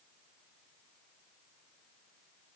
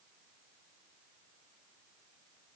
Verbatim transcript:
(no speech)